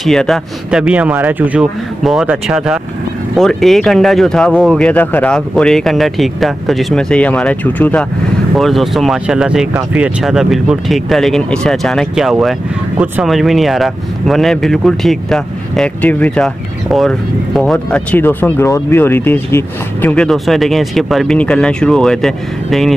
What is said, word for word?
किया था, तभी हमारा चूचू बहुत अच्छा था। और एक अंडा जो था वो हो गया था ख़राब और एक अंडा ठीक था, तो जिसमें से ये हमारा चूचू था। और दोस्तों माशाल्लाह से काफ़ी अच्छा था, बिल्कुल ठीक था, लेकिन इससे अचानक क्या हुआ है कुछ समझ में नहीं आ रहा, वरना बिल्कुल ठीक था, एक्टिव भी था और बहुत अच्छी दोस्तों ग्रोथ भी हो रही थी इसकी। क्योंकि दोस्तों ये देखें इसके पर भी निकलना शुरू हो गए थे, लेकिन